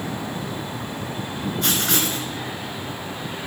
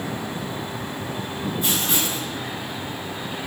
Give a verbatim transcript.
(no speech)